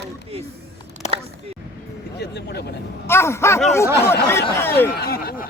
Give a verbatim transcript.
चौतीस पस्तीस मोठ्या पण